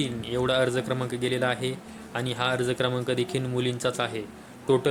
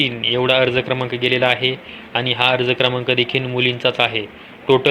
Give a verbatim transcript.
तीन एवढा अर्ज क्रमांक गेलेला आहे आणि हा अर्ज क्रमांक देखील मुलींचाच आहे. टोटल